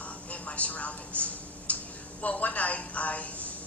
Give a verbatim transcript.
uh, in my surroundings. Well, one night I